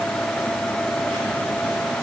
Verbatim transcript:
(no speech)